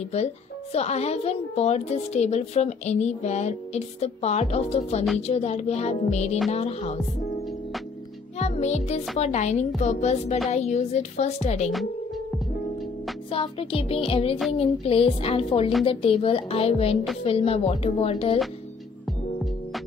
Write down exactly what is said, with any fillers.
table. So I haven't bought this table from anywhere. It's the part of the furniture that we have made in our house. We have made this for dining purpose, but I use it for studying. So after keeping everything in place and folding the table, I went to fill my water bottle.